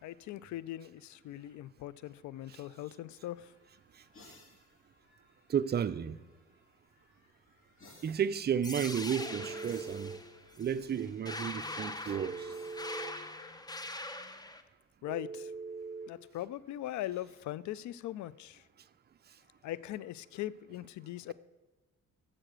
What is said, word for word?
I think reading is really important for mental health and stuff. Totally. It takes your mind away from stress and lets you imagine different worlds. Right. That's probably why I love fantasy so much. I can escape into these